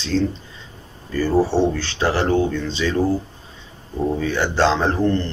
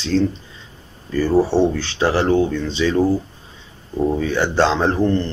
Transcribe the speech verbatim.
بيروحوا بيشتغلوا بينزلوا وبيأدوا عملهم.